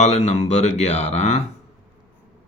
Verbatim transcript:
ਸਵਾਲ ਨੰਬਰ ਗਿਆਰਾਂ